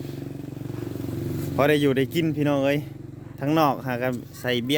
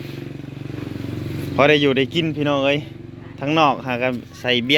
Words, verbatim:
พอได้อยู่ได้กินพี่น้องเอ้ยทั้งนอกหากันใส่เบี้ย